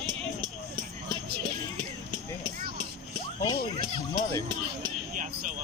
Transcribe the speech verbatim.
Holy mother.